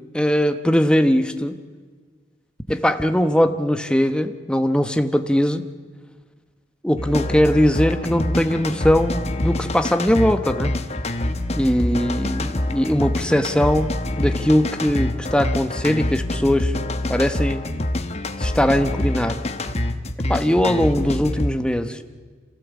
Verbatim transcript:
uh, prever isto. Epá, eu não voto no Chega, não, não simpatizo, o que não quer dizer que não tenha noção do que se passa à minha volta, né? E, e uma percepção daquilo que, que está a acontecer e que as pessoas parecem estar a inclinar. Epá, eu ao longo dos últimos meses